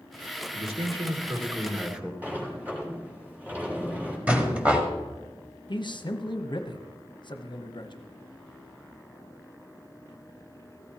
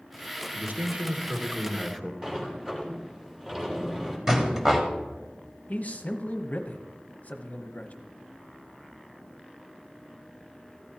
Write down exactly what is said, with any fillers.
The same thing is perfectly natural. He's simply ripping, said the younger Gretchen.